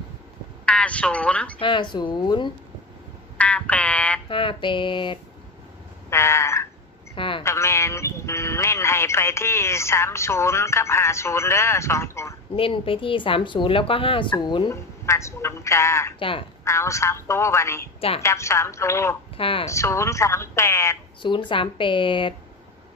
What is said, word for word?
ห้าศูนย์ห้าศูนย์ห้าแปดห้าแปดจ้าค่ะแต่แม่เน้นให้ไปที่สามศูนย์กับห้าศูนย์เด้อสองตัวเน้นไปที่สามศูนย์แล้วก็ห้าศูนย์ห้าศูนย์จ้าจ้าเอาสามตัวบ่นี่จ้าจับสามตัวค่ะศูนย์สามแปดศูนย์สามแปด